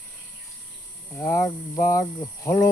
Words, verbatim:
এক বাঘ হলো